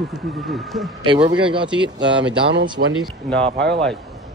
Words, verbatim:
Hey, where are we gonna go out to eat? Uh, McDonald's, Wendy's? No, probably like